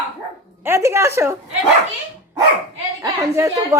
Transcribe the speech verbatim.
এদিকে আসো, এখন যেহেতু